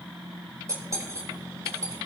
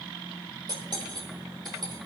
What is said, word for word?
(no speech)